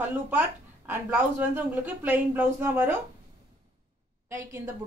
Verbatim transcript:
pallu part and blouse வந்து உங்களுக்கு plain blouse தான் வரும் கைக்கு இந்த